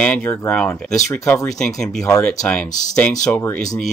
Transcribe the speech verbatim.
and you're grounded. This recovery thing can be hard at times. Staying sober isn't easy.